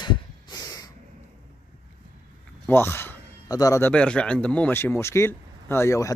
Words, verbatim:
واخا هذا راه دابا يرجع عند مو ماشي مشكل. ها هي واحد